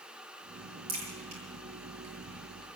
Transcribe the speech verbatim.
(no speech)